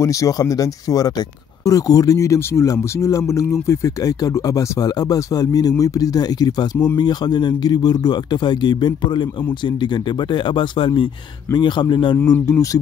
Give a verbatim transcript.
bonus yoo xam ne dañ ci war a teg. record dañuy dem suñu lamb suñu lamb nag ñoo ngi fay fekk ay kaddu Abass Fall Abass Fall mii nag mooy président écurie Fass moom mi nga xam ne naan Gris Bordeaux ak Tapha Gueye benn problème amul seen diggante ba tey Abass Fall mii mi nga xam ne naan nun duñu